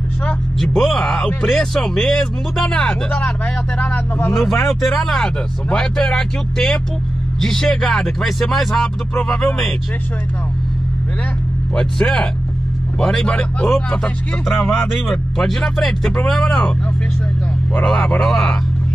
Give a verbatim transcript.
Fechou? De boa, o preço é o mesmo, não muda nada. Não muda nada, vai alterar nada no valor. Não vai alterar nada, só não. vai alterar aqui o tempo de chegada, que vai ser mais rápido provavelmente. Não, fechou então, beleza? Pode ser. Bora aí, bora aí. Opa, tá, tá travado aí, pode ir na frente, não tem problema não. Não, fechou então. Bora lá, bora lá.